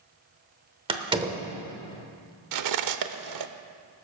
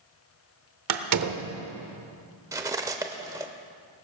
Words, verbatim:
(no speech)